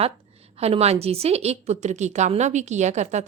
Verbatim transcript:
हनुमान जी से एक पुत्र की कामना भी किया करता था।